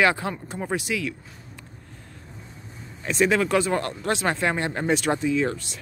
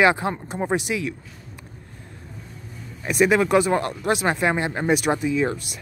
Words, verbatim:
I'll come come over and see you. And same thing with goes with the rest of my family I missed throughout the years.